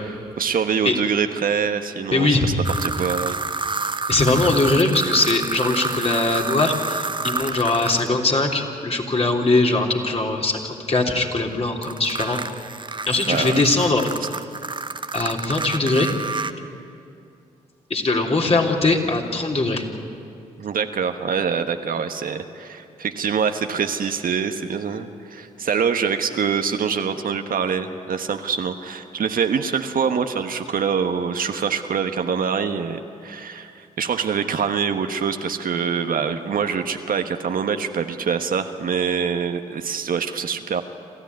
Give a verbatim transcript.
Faut surveiller au Et, degré près, et sinon il se passe oui, n'importe quoi. et c'est vraiment au degré parce que c'est genre le chocolat noir, il monte genre à cinquante-cinq, le chocolat au lait, genre un truc genre cinquante-quatre, le chocolat blanc encore différent. Et ensuite tu le fais descendre à vingt-huit degrés et tu dois le refaire monter à trente degrés. D'accord, ouais, euh, d'accord, ouais, c'est effectivement assez précis, c'est c'est bien. Ça loge avec ce que ce dont j'avais entendu parler. C'est assez impressionnant. Je l'ai fait une seule fois, moi, de faire du chocolat, au, chauffer un chocolat avec un bain-marie. Et, et je crois que je l'avais cramé ou autre chose parce que bah, moi, je ne check pas avec un thermomètre, je suis pas habitué à ça. Mais c'est- ouais, je trouve ça super